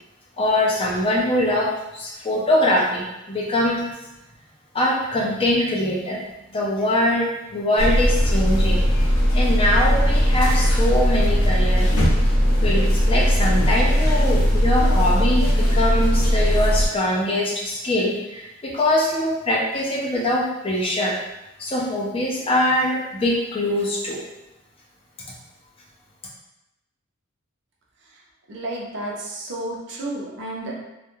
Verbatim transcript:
or someone who loves photography becomes a content creator. The world world is changing, and now we have so many career fields. Like sometimes your, your hobby becomes your strongest skill because you practice it without pressure. So hobbies are big clues too. Like that's so true. And